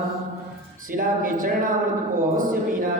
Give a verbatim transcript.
शिला के चरणामृत को अवश्य पीना